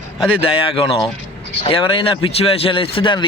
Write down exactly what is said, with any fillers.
అది దయాగుణం. ఎవరైనా పిచ్చి వేషాలు ఇస్తే దాన్ని